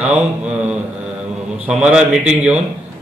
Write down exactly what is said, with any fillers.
हांव सोमारा मिटींग घेवन